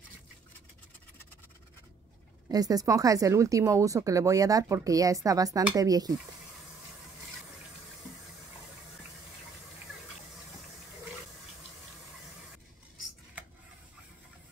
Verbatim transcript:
Esta esponja es el último uso que le voy a dar porque ya está bastante viejita.